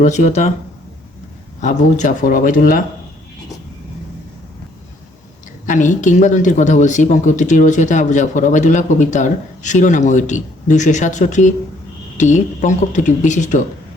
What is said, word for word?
রচিয়তা আবু জাফর ওবায়দুল্লাহ। আমি কিংবদন্তির কথা বলছি। পঙ্ক্তিটির রচয়িতা আবু জাফর ওবায়দুল্লাহ। কবিতার শিরোনামও এটি। দুইশো সাতষট্টিটি পঙ্ক্তিটি বিশিষ্ট